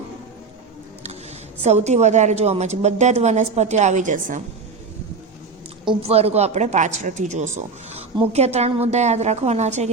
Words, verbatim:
સૌથી વધારે જોવા મળે છે, બધા જ વનસ્પતિઓ આવી જશે. ઉપવર્ગો આપણે પાછળથી જોશું. મુખ્ય ત્રણ મુદ્દા યાદ રાખવાના છે કે